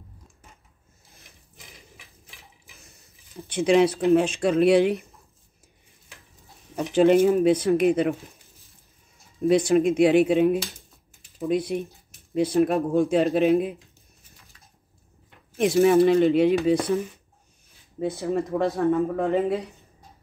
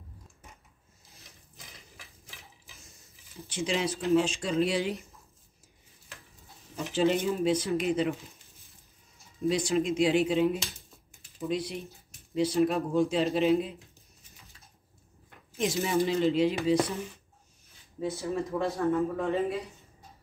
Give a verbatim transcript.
अच्छी तरह इसको मैश कर लिया जी। अब चलेंगे हम बेसन की तरफ। बेसन की तैयारी करेंगे, थोड़ी सी बेसन का घोल तैयार करेंगे। इसमें हमने ले लिया जी बेसन। बेसन में थोड़ा सा नमक डालेंगे